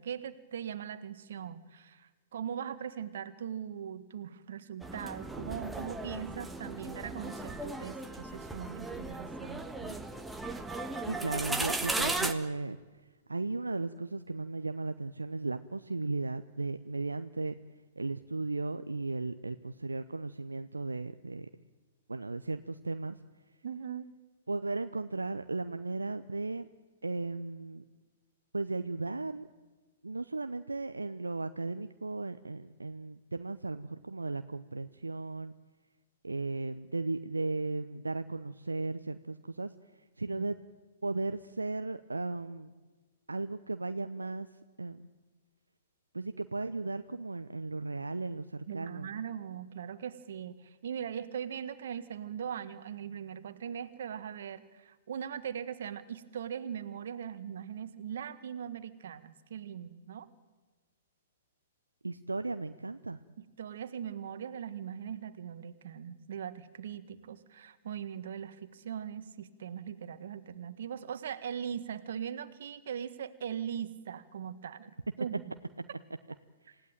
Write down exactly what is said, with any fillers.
¿Qué te, te llama la atención? ¿Cómo vas a presentar tus tu resultados? ¿Cómo piensas también para conocer? Ahí una de las cosas que más me llama la atención es la posibilidad de, mediante el estudio y el, el posterior conocimiento de, de, bueno, de ciertos temas, uh-huh. poder encontrar la manera de, eh, pues de ayudar, no solamente en lo académico, en, en, en temas a lo mejor como de la comprensión, eh, de, de dar a conocer ciertas cosas, sino de poder ser um, algo que vaya más, eh, pues sí, que pueda ayudar como en, en lo real, en lo cercano. Claro, claro que sí. Y mira, ya estoy viendo que en el segundo año, en el primer cuatrimestre, vas a ver una materia que se llama Historias y Memorias de las Imágenes Latinoamericanas. Qué lindo, ¿no? Historia, me encanta. Historias y Memorias de las Imágenes Latinoamericanas, debates críticos, movimiento de las ficciones, sistemas literarios alternativos. O sea, ELISA, estoy viendo aquí que dice ELISA como tal.